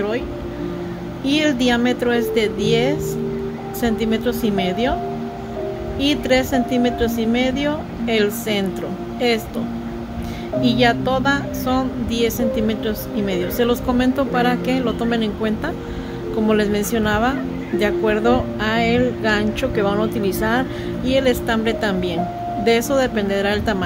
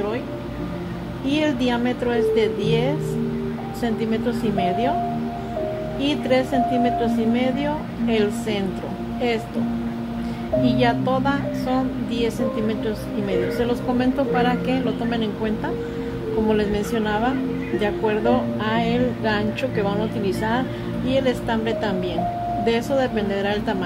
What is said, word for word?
hoy. Y el diámetro es de diez centímetros y medio y tres centímetros y medio el centro, esto, y ya toda son diez centímetros y medio. Se los comento para que lo tomen en cuenta, como les mencionaba, de acuerdo a el gancho que van a utilizar y el estambre también. De eso dependerá el tamaño.